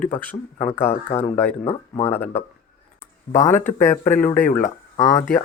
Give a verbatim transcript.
ഭൂരിപക്ഷം കണക്കാക്കാനുണ്ടായിരുന്ന മാനദണ്ഡം. ബാലറ്റ് പേപ്പറിലൂടെയുള്ള ആദ്യ